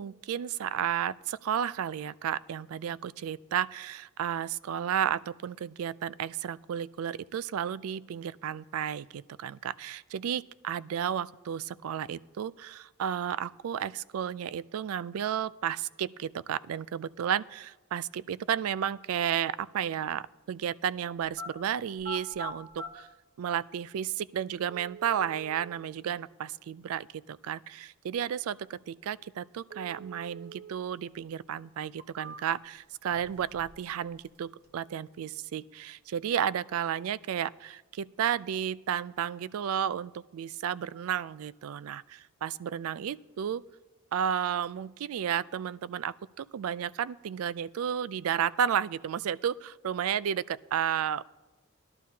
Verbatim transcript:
Mungkin saat sekolah kali ya, Kak, yang tadi aku cerita, eee, sekolah ataupun kegiatan ekstrakurikuler itu selalu di pinggir pantai gitu kan, Kak. Jadi ada waktu sekolah itu, eee, aku ekskulnya itu ngambil Paskib gitu, Kak, dan kebetulan Paskib itu kan memang kayak apa ya, kegiatan yang baris berbaris, yang untuk melatih fisik dan juga mental lah ya, namanya juga anak paskibra gitu kan. Jadi ada suatu ketika kita tuh kayak main gitu di pinggir pantai gitu kan Kak, sekalian buat latihan gitu, latihan fisik. Jadi ada kalanya kayak kita ditantang gitu loh untuk bisa berenang gitu. Nah, pas berenang itu, eee, mungkin ya teman-teman aku tuh kebanyakan tinggalnya itu di daratan lah gitu, maksudnya tuh rumahnya di dekat,